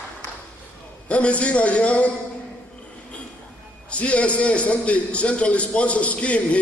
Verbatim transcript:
Hemisinga hian C S A Central Sponsor Scheme